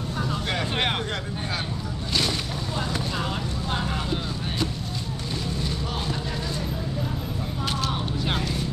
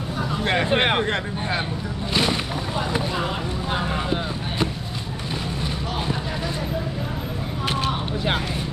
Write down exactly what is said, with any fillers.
对啊。不想。